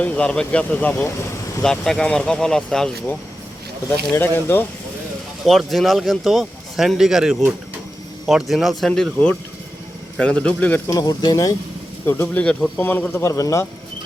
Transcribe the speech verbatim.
যার ভাগ্যে আছে যাবো, যার টাকা আমার কপাল আছে আসবো। তো দেখেন এটা কিন্তু অরিজিনাল কিন্তু স্যান্ডি গাড়ির হুড, অরিজিনাল স্যান্ডির হুড, এটা কিন্তু ডুপ্লিকেট কোনো হুড দেয় নাই। কেউ ডুপ্লিকেট হুড প্রমাণ করতে পারবেন না।